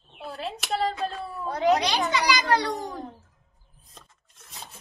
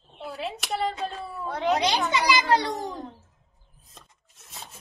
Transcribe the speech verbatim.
Orange color balloon. Orange color balloon.